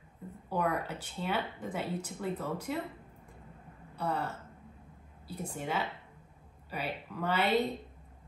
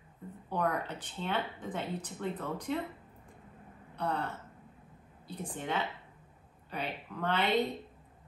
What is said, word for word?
or a chant that you typically go to, uh, you can say that, right? My